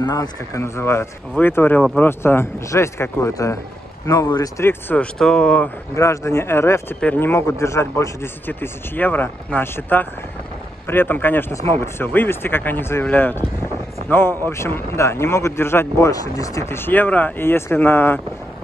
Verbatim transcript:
Нанс, как это называют, вытворила просто жесть какую-то. Новую рестрикцию, что граждане РФ теперь не могут держать больше десяти тысяч евро на счетах. При этом, конечно, смогут все вывести, как они заявляют. Но, в общем, да, не могут держать больше десяти тысяч евро. И если на